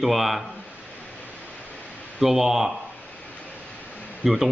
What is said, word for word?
ตัวตัววออยู่ตรง